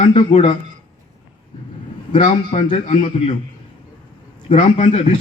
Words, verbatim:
దాంట్లో కూడా గ్రామ పంచాయతీ అనుమతులు లేవు. గ్రామ పంచాయతీ